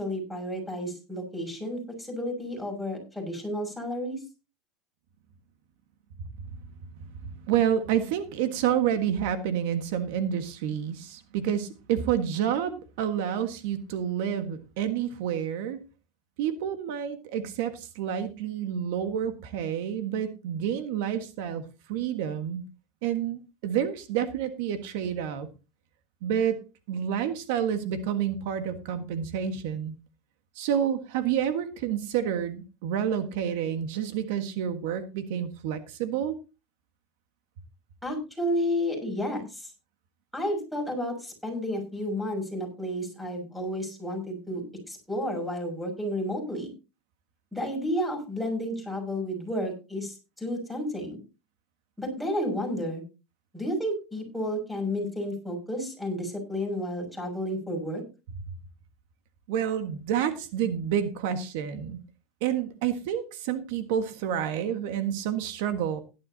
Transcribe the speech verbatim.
actually prioritize location flexibility over traditional salaries? Well, I think it's already happening in some industries because if a job allows you to live anywhere, people might accept slightly lower pay but gain lifestyle freedom. And there's definitely a trade off. But lifestyle is becoming part of compensation. So, have you ever considered relocating just because your work became flexible? Actually, yes. I've thought about spending a few months in a place I've always wanted to explore while working remotely. The idea of blending travel with work is too tempting. But then I wonder, do you think people can maintain focus and discipline while traveling for work? Well, that's the big question. And I think some people thrive and some struggle.